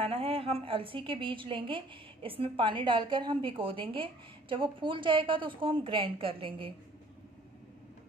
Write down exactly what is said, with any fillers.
बनाना है। हम अलसी के बीज लेंगे, इसमें पानी डालकर हम भिगो देंगे। जब वो फूल जाएगा तो उसको हम ग्राइंड कर लेंगे।